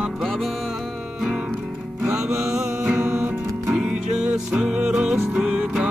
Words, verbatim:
Baba, Baba, idzie se roztyta.